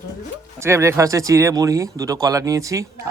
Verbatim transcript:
আজকে ব্রেকফাস্টে চিড়ে মুড়ি দুটো কলা নিয়েছি